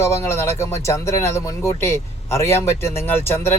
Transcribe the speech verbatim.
സംഭവങ്ങൾ നടക്കുമ്പോൾ ചന്ദ്രൻ അത് മുൻകൂട്ടി അറിയാൻ പറ്റും. നിങ്ങൾ ചന്ദ്രൻ